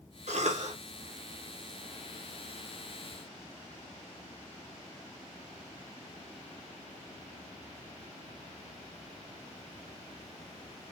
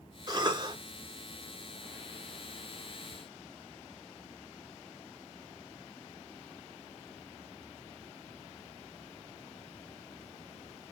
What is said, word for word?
(no speech)